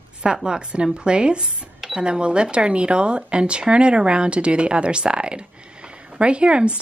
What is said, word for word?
That locks it in place. And then we'll lift our needle and turn it around to do the other side. Right here, I'm